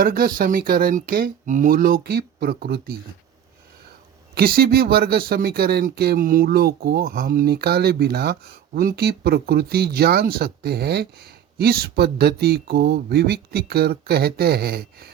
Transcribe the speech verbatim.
वर्ग समीकरण के मूलों की प्रकृति। किसी भी वर्ग समीकरण के मूलों को हम निकाले बिना उनकी प्रकृति जान सकते हैं। इस पद्धति को विविक्तिकर कहते हैं।